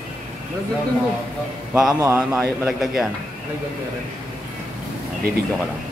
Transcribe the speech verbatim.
Baka mo ha, malaglag yan. Bibidyo ka lang.